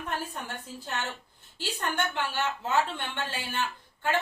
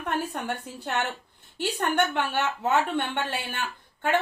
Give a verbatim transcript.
ప్రాంతాన్ని సందర్శించారు. ఈ సందర్భంగా వార్డు మెంబర్లైన